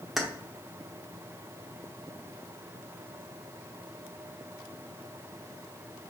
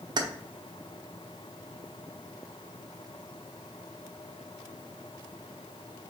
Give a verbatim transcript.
(no speech)